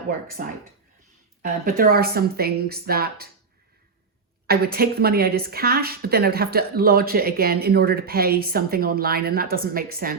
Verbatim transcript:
works out. Uh, but there are some things that I would take the money out as cash, but then I would have to lodge it again in order to pay something online, and that doesn't make sense.